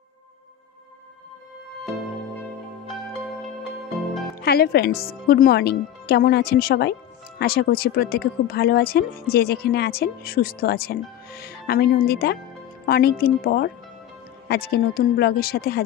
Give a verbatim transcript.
Hello friends, good morning. কেমন আছেন সবাই? আশা করছি প্রত্যেকে খুব ভালো আছেন, যে যেখানে আছেন সুস্থ আছেন। আমি নন্দিতা, অনেক দিন পর আজকে নতুন ব্লগের সাথে